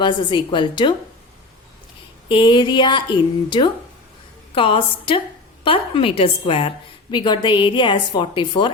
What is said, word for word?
is equal to area into cost per meter square. We got the area as forty-four